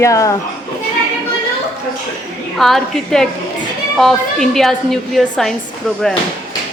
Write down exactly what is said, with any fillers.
Yeah. Architect of India's nuclear science program.